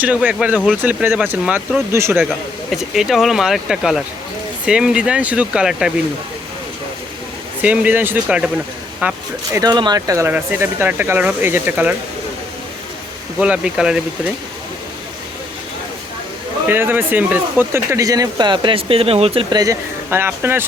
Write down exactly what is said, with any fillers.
একবারে হোলসেল প্রাইসে পাচ্ছেন মাত্র দুশো টাকা। আচ্ছা এটা হলো আরেকটা কালার, সেম ডিজাইন শুধু কালারটা ভিন্ন, সেম ডিজাইন শুধু কালারটা ভিন্ন। আপ এটা হলো আরেকটা কালার আছে, এটার ভিতরে একটা কালার হবে, এই যে একটা কালার গোলাপি কালারের ভিতরে, এটা তবে সেম প্রাইস। প্রত্যেকটা ডিজাইনের প্রাইস পেয়ে যাবেন হোলসেল প্রাইসে। আর আপনারা